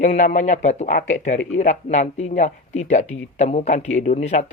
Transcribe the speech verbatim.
Yang namanya batu akik dari Irak nantinya tidak ditemukan di Indonesia.